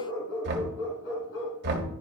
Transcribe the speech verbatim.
(no speech)